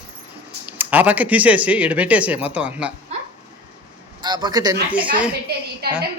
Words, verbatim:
ఆ పక్క తీసేసి ఇక్కడ పెట్టేసే మొత్తం అంటున్నా. ఆ పక్క టెన్ తీసి